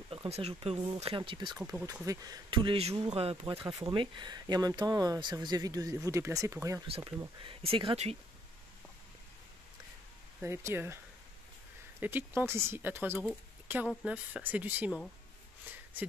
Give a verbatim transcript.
Comme ça, je peux vous montrer un petit peu ce qu'on peut retrouver tous les jours euh, pour être informé. Et en même temps, euh, ça vous évite de vous déplacer pour rien, tout simplement. Et c'est gratuit. On a les, petits, euh, les petites plantes ici à trois euros quarante-neuf. C'est du ciment.